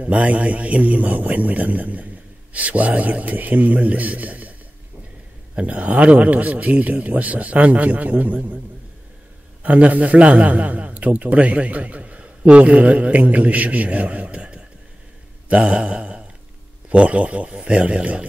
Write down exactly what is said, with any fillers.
Meie himmer wenden, swaget de himmeliste. En Harolds tide was aangekomen. En de vlam te breken over de Englische herde. Daar wordt verder.